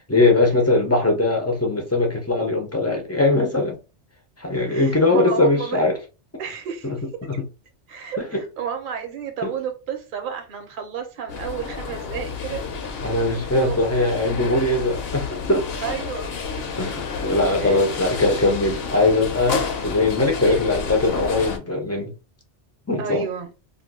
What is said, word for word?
ليه مبقاش مثلا البحر ده اطلب من السمك يطلع لي يقوم طالع لي يعني مثلا؟ يعني يمكن هو ما لسه هم مش بقى عارف. وهم عايزين يطولوا القصة بقى، احنا نخلصها من أول خمس دقايق كده. انا مش فاهم صحيح الجمهور ايه ده. أيوه. لا خلاص لا كده كمل، عايز ابقى زي الملك ولكن لا ده تبقى قريب مني. صح. أيوه.